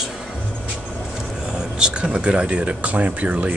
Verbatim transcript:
Uh, it's kind of a good idea to clamp your lead.